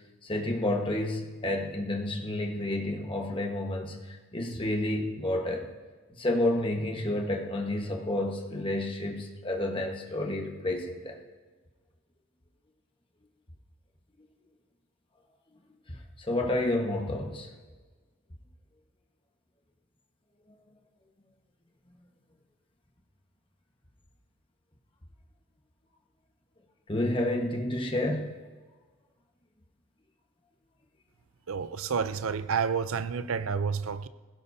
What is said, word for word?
Setting boundaries and intentionally creating offline moments is really important. It's about making sure technology supports relationships rather than slowly replacing them. So, what are your more thoughts? Do you have anything to share? Oh, sorry, sorry. I was unmuted. I was talking.